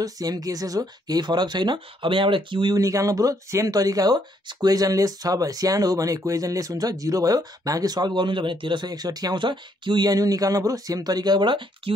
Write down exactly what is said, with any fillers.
Same cases हो, केही फरक छैन। अब यहाँबाट क्यु निकाल्नु पर्यो, सेम तरिका हो। इक्वेजनलेस छ भने स्यान्ड हो भने इक्वेजनलेस हुन्छ, जिरो भयो। बाँकी सल्भ गर्नुहुन्छ भने तेह्र सय एकसठी आउँछ। क्युएनयु निकाल्नु पर्यो सेम तरिकाबाट। क्यु